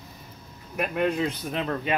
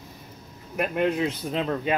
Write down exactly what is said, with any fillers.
that measures the number of gallons.